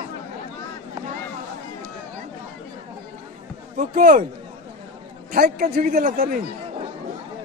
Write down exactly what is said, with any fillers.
Pukul. Thai kan sugi dela tani.